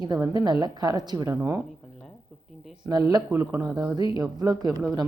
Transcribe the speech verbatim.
இதை வந்து நல்லா கரைச்சி விடணும், நல்லா குலுக்கணும். அதாவது எவ்வளோக்கு எவ்வளோ